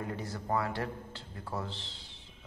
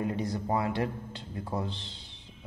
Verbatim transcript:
really disappointed because